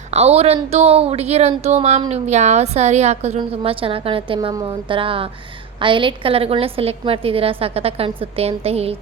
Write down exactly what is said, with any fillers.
ಅವರಂತೂ ಹುಡುಗಿರಂತೂ ಮ್ಯಾಮ್ ನೀವು ಯಾವ ಸ್ಯಾರಿ ಹಾಕಿದ್ರೂ ತುಂಬ ಚೆನ್ನಾಗಿ ಕಾಣುತ್ತೆ ಮ್ಯಾಮ್, ಒಂಥರ ಹೈಲೈಟ್ ಕಲರ್ಗಳನ್ನ ಸೆಲೆಕ್ಟ್ ಮಾಡ್ತಿದ್ದೀರಾ, ಸಖತ್ತಾಗಿ ಕಾಣಿಸುತ್ತೆ ಅಂತ ಹೇಳ್ತಾರೆ.